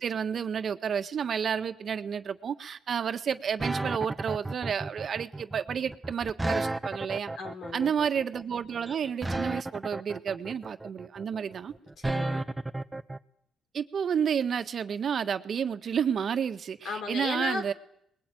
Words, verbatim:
ஆசிரியர் வந்து முன்னாடி உட்கார வச்சு, நம்ம எல்லாருமே பின்னாடி நின்னுட்டுருப்போம். அ வரிசையா பெ பெஞ்ச் மேல ஒவ்வொருத்தர ஒருத்தர் அப்படி அடிக்கி ப படிக்கட்டு மாரி உட்கார வச்சிருப்பாங்க இல்லையா? ஆமாங்க. அந்த மாரி எடுத்த ஃபோட்டோல தான் என்னுடைய சின்ன வயசு ஃபோட்டோ எப்படி இருக்கு அப்படின்னு நான் பார்க்க முடியும். அந்த மாரி தான். சரிங்க. இப்போ வந்து என்னாச்சு அப்படின்னா, அது அப்படியே முற்றிலும் மாறிருச்சு. ஆமாங்க. ஏன்னா ஏன்னா, அந்த